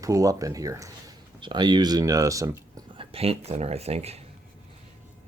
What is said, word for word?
pool up in here. So I'm using uh, some paint thinner, I think.